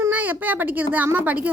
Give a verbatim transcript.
எப்பயா படிக்கிறது? அம்மா படிக்க